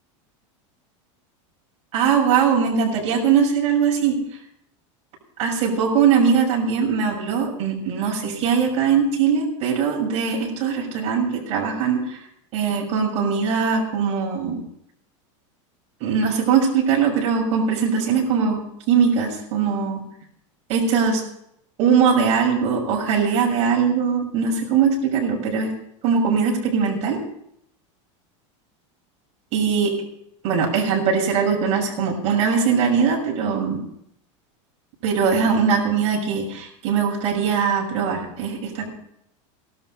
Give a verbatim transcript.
Ah, wow, me encantaría conocer algo así. Hace poco una amiga también me habló, n- no sé si hay acá en Chile, pero de estos restaurantes que trabajan eh, con comida como, no sé cómo explicarlo, pero con presentaciones como químicas, como hechos humo de algo o jalea de algo, no sé cómo explicarlo, pero es como comida experimental. Y bueno, es al parecer algo que uno hace como una vez en la vida, pero, pero es una comida que, que me gustaría probar. Es- Esta